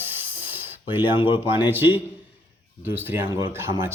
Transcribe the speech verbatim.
पहिली आंघोळ पाण्याची, दुसरी आंघोळ घामाची.